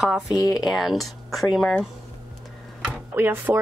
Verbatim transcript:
coffee and creamer. We have four